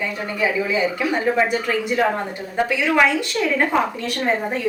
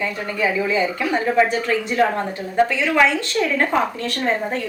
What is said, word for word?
കഴിഞ്ഞിട്ടുണ്ടെങ്കിൽ അടിപൊളിയായിരിക്കും. നല്ലൊരു ബഡ്ജറ്റ് റേഞ്ചിലാണ് വന്നിട്ടുള്ളത്. അപ്പോൾ ഈ ഒരു വൈൻ ഷെയ്ഡിന് കോമ്പിനേഷൻ വരുന്നത്